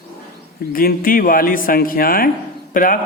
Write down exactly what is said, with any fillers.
गिनती वाली संख्याएं प्राप्त